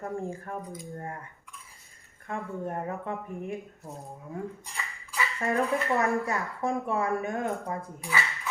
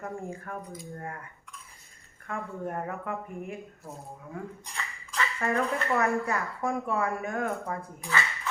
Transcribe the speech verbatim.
ก็มีข้าวเบื่อข้าวเบื่อแล้วก็พริกหอมใส่ลงไปก่อนจากข้นก่อนเด้อก่อนสิเฮ็ด